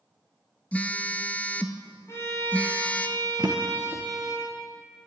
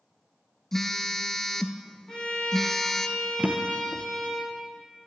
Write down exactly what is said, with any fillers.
(no speech)